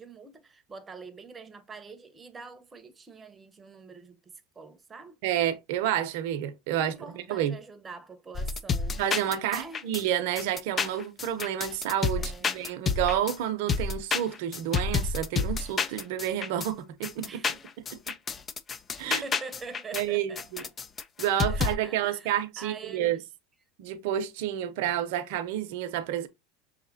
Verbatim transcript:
de multa, bota a lei bem grande na parede e dá o folhetinho ali de um número de um psicólogo, sabe? É, eu acho, amiga. Eu É acho que eu importante falei. ajudar a população, Fazer uma né? cartilha, né? Já que é um novo problema de saúde. Bem, igual quando tem um surto de doença, tem um surto de bebê reborn. É isso. Igual faz aquelas Aí, cartilhas de postinho pra usar camisinhas, apres-